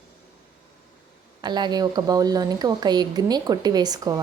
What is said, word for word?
అలాగే ఒక బౌల్లోనికి ఒక ఎగ్ని కొట్టి వేసుకోవాలి.